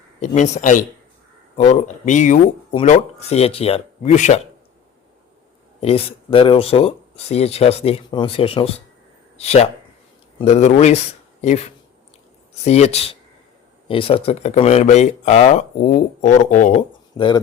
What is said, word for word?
It means I, or B U umlaut C H E R, Butcher. It is there also C H has the pronunciation of Sha. Then the rule is if C H is accompanied by A, U or O, there